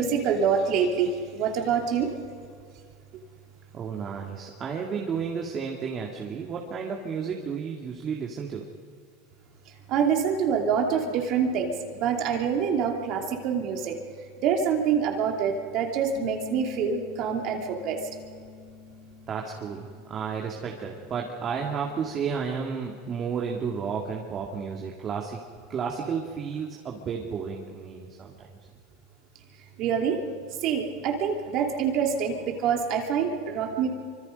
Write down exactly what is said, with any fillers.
Music a lot lately. What about you? Oh, nice. I have been doing the same thing actually. What kind of music do you usually listen to? I listen to a lot of different things, but I really love classical music. There's something about it that just makes me feel calm and focused. That's cool. I respect it. But I have to say I am more into rock and pop music. Classic classical feels a bit boring to me sometimes. Really? See, I think that's interesting because I find rock music